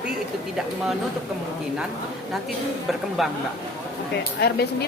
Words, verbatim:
Tapi itu tidak menutup kemungkinan nanti berkembang, Mbak. Oke, A R B sendiri